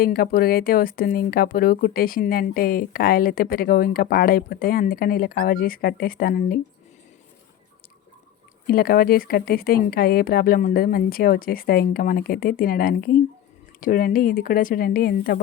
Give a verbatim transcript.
ఇంకా పురుగు అయితే వస్తుంది. ఇంకా పురుగు కుట్టేసింది అంటే కాయలు అయితే పెరగవు, ఇంకా పాడైపోతాయి. అందుకని ఇలా కవర్ చేసి కట్టేస్తానండి. ఇలా కవర్ చేసి కట్టేస్తే ఇంకా ఏ ప్రాబ్లం ఉండదు, మంచిగా వచ్చేస్తాయి ఇంకా మనకైతే తినడానికి. చూడండి ఇది కూడా చూడండి ఎంత